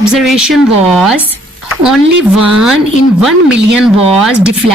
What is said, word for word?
observation was only one in one million was deflected.